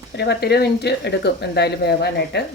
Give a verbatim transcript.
ഒരു പത്തിരുപത് മിനിറ്റ് എടുക്കും എന്തായാലും വേവാനായിട്ട്.